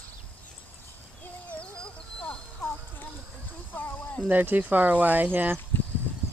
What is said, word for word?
They're too far away, yeah.